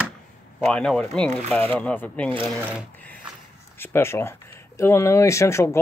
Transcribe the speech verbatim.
Well, I know what it means, but I don't know if it means anything special. Illinois Central Gold.